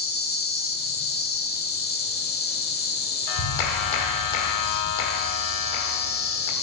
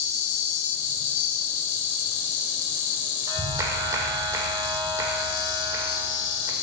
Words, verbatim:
(no speech)